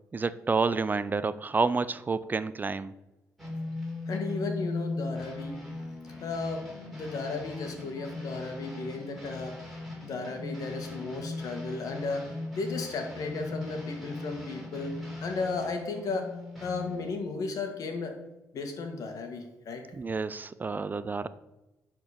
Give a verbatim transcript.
is a tall reminder of how much hope can climb. And even you know Dharavi, uh, the Dharavi, the story of Dharavi, behind that uh, Dharavi, there is more struggle, and uh, they just separated from the people from people, and uh, I think uh, uh, many movies are came based on Dharavi, right? Yes, uh, the Dhara.